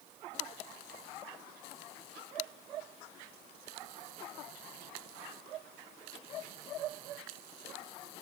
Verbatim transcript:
(no speech)